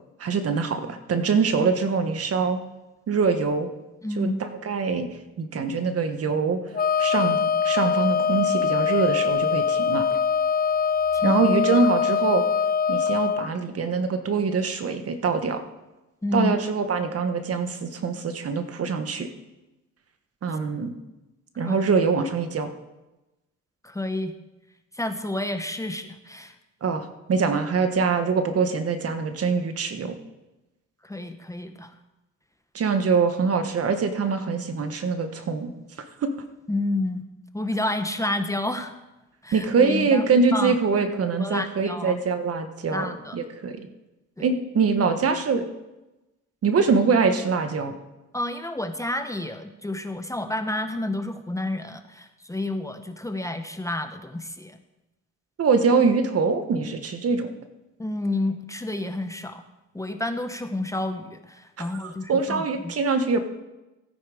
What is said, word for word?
还是等它好了吧，等蒸熟了之后你烧热油，就大概你感觉那个油上上方的空气比较热的时候就可以停了。然后鱼蒸好之后，你先要把里边的那个多余的水给倒掉，倒掉之后把你刚刚那个姜丝葱丝全都铺上去，嗯，然后热油往上一浇。可以，下次我也试试。哦，没讲完，还要加，如果不够咸再加那个蒸鱼豉油。可以可以的，这样就很好吃，而且他们很喜欢吃那个葱。嗯，我比较爱吃辣椒。你可以根据自己口味，可能再可以再加辣椒，也可以。哎，你老家是？你为什么会爱吃辣椒？呃，因为我家里就是我像我爸妈他们都是湖南人，所以我就特别爱吃辣的东西。剁椒鱼头，你是吃这种的？嗯，你吃的也很少，我一般都吃红烧鱼，然后就是红烧鱼听上去也